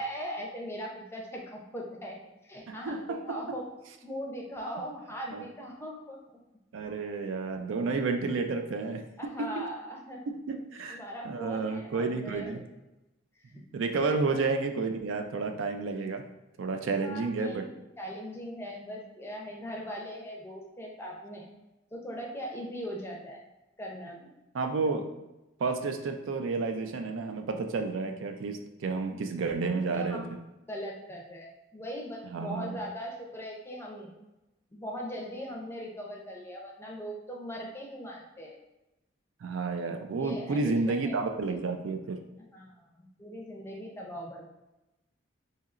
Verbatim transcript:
ऐसे मेरा खुद का चेकअप होता है। आँख दिखाओ, मुँह दिखाओ, हाथ दिखाओ। अरे यार, दोनों ही वेंटिलेटर पे हैं। हाँ। तुम्हारा फोन अ, है कोई नहीं कोई नहीं, अगर। रिकवर हो जाएंगे, कोई नहीं यार, थोड़ा टाइम लगेगा, थोड़ा हाँ चैलेंजिंग है नहीं, बट। चैलेंजिंग है, बस क्या है, घर वाले हैं, दोस्त है साथ में, तो थोड़ा क्या इजी हो जाता है करना भी। हाँ वो फर्स्ट स्टेप तो रियलाइजेशन है ना, हमें पता चल रहा है कि एटलीस्ट कि हम किस गड्ढे में जा कि रहे हम थे। गलत कर रहे हैं, वही बस बहुत हाँ ज्यादा शुक्र है कि हम बहुत जल्दी हमने रिकवर कर लिया, वरना लोग तो मर के ही मानते हैं हाँ यार, वो कि पूरी ऐसे जिंदगी दांव पे लग जाती है फिर। हाँ, पूरी जिंदगी तबाह बर्बाद।